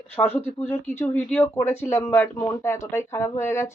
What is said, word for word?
সরস্বতী পুজোর কিছু ভিডিও করেছিলাম, বাট মনটা এতটাই খারাপ হয়ে গেছে